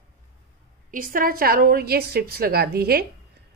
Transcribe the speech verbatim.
इस तरह चारों ओर ये स्ट्रिप्स लगा दी है।